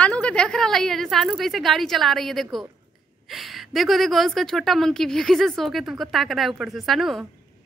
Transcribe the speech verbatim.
सानू के देख रहा है, सानू कैसे गाड़ी चला रही है। देखो देखो देखो उसका छोटा मंकी भी कैसे सो के तुमको ताक रहा है ऊपर से। सानू